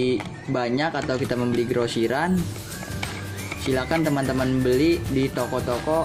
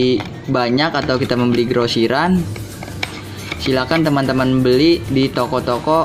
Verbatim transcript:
banyak atau kita membeli grosiran, silakan teman-teman beli di toko-toko